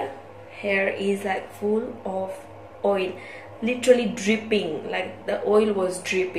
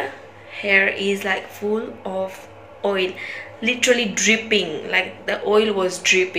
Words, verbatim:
hair is like full of oil, literally dripping, like the oil was dripping.